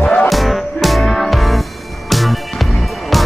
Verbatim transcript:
(no speech)